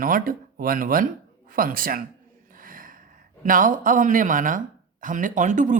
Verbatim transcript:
Not one one function. Now अब हमने माना, हमने ऑन टू प्रूफ